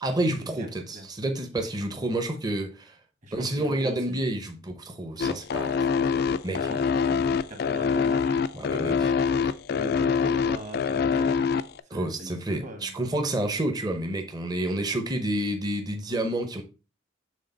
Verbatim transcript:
Après, il joue trop, peut-être. Bien. C'est peut-être parce qu'il joue trop. Moi, je trouve que dans une saison régulière d'N B A, il joue beaucoup trop. Ça, c'est pas. Mec. Gros, s'il te plaît. Je comprends que c'est un show, tu vois, mais mec, on est, on est choqué des, des, des diamants qui ont